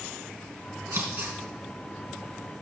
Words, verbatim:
(no speech)